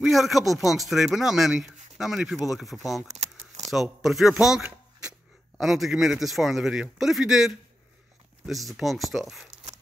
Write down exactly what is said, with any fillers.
We had a couple of punks today, but not many. Not many people looking for punk. So, but if you're a punk, I don't think you made it this far in the video. But if you did, this is the punk stuff.